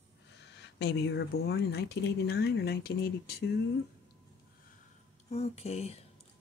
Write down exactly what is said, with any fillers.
Maybe you were born in nineteen eighty-nine or nineteen eighty-two. Okay.